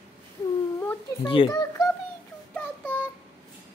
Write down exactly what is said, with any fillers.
Motorcycle का भी टूटा था।